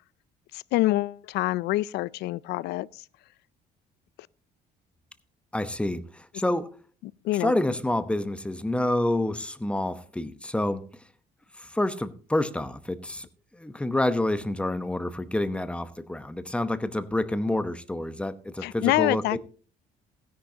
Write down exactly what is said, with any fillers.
spend more time researching products. I see. So, You know, starting a small business is no small feat. So, first of first off, it's congratulations are in order for getting that off the ground. It sounds like it's a brick and mortar store. Is that it's a no, physical it's location?